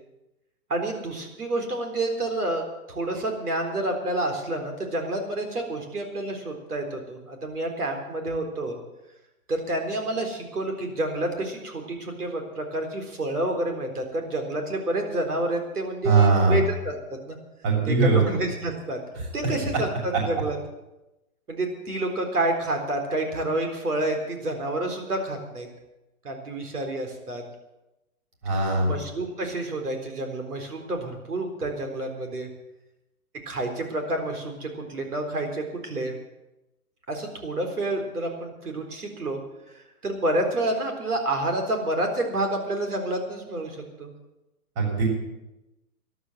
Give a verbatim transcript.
आणि दुसरी गोष्ट म्हणजे तर अ, थोडंसं ज्ञान जर आपल्याला असलं ना, तर जंगलात बऱ्याचशा गोष्टी आपल्याला शोधता येतात हो. आता मी या कॅम्पमध्ये होतो, तर त्यांनी आम्हाला शिकवलं, की जंगलात कशी छोटी-छोटी प प्रकारची फळं वगैरे मिळतात. कारण जंगलातले बरेच जनावर आहेत ते म्हणजे हां. व्हेजच असतात ना, ते अगदी काही खरं. नॉन-व्हेज नसतात. ते कसे जगतात जंगलात? म्हणजे ती लोकं काय खातात? काही ठराविक फळं आहेत, ती जनावरं सुद्धा खात नाहीत, कारण ती विषारी असतात. हां. मशरूम कसे शोधायचे जंगलात? मशरूम तर भरपूर उगतात जंगलांमध्ये. ते खायचे प्रकार मशरूमचे कुठले, न खायचे कुठले. असं थोडं वेळ जर आपण फिरून शिकलो, तर बऱ्याच वेळा ना आपल्याला आहाराचा बराच एक भाग आपल्याला जंगलातनच मिळू शकतो. अगदी